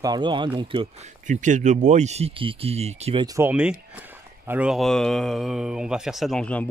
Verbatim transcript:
parleur, hein, donc euh, c'est une pièce de bois ici qui, qui, qui va être formée. Alors euh, on va faire ça dans un